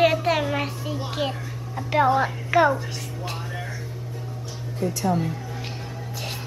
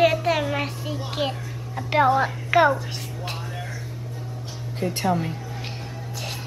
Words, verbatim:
Time I secret about a ghost. Okay, tell me.